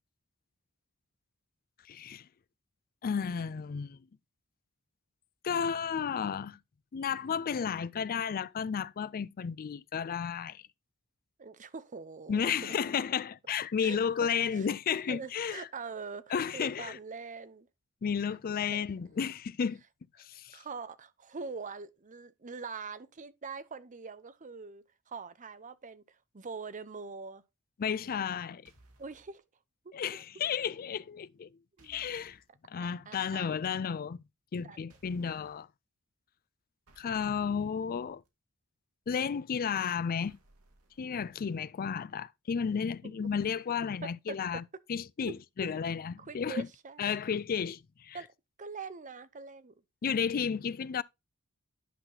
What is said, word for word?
เอ่อก็นับว่าเป็นหลายก็ได้แล้วก็นับว่าเป็นคนดีก็ได้ โอ้โห มีลูกเล่น เออมีการเล่นมีลูกเล่น ขอหัวล้านที่ได้คนเดียวก็คือ ขอทายว่าเป็นโวลเดอมอร์ ไม่ใช่ อุ้ย อ่ะตาหนูตาหนูอยู่กริฟฟินดอร์เขาเล่นกีฬาไหมที่แบบขี่ไม้กวาดอะที่มันเล่นมันเรียกว่าอะไรนะกีฬาฟิชติชหรืออะไรนะ ควิด ที่มัน ดิชใช่ เออควิดดิชก็ก็เล่นนะ ก็เล่น อยู่ในทีมกริฟฟินดอร์